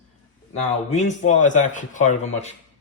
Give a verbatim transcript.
Now, Ween's Law is actually part of a much